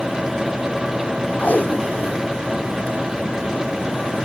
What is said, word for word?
(no speech)